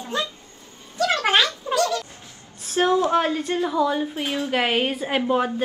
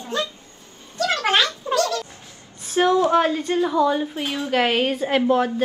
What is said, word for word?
So a little haul for you guys. I bought